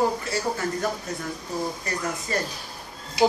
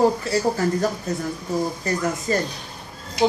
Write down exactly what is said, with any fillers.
au candidat présidentiel.